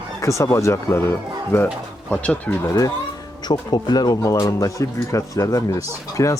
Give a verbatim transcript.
kısa bacakları ve paça tüyleri çok popüler olmalarındaki büyük etkilerden birisi. Prens